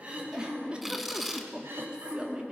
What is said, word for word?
Silly.